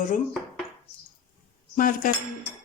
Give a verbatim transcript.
Margarin